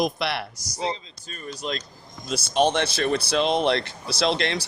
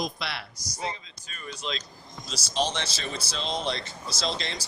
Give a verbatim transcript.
so fast. The thing of it too is like this, all that shit would sell, like the cell games.